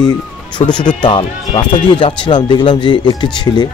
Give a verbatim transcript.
ছোট ছোট তাল রাস্তা দিয়ে যাচ্ছিলাম, দেখলাম যে একটি ছেলে